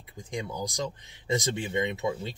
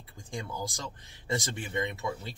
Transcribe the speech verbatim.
with him also. And this will be a very important week.